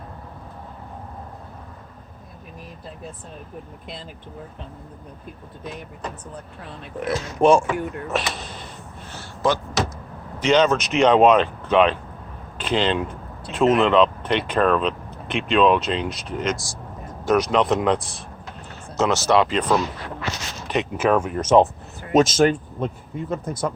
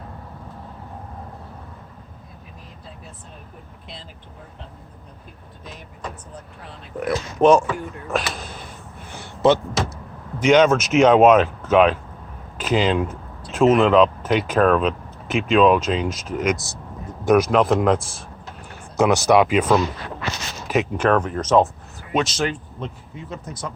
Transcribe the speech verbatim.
And you need, I guess, a good mechanic to work on them. You know, people today, everything's electronic. Well, computer. But the average D I Y guy can take tune it up, take care of it, keep the oil changed. It's there's nothing that's going to stop you from taking care of it yourself. Right. Which say, like, you got to take something.